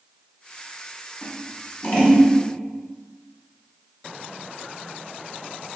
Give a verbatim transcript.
(no speech)